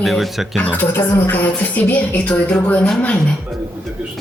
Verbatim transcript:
дивиться кіно. Кто-то замыкается в тебе, и то, и другое нормально.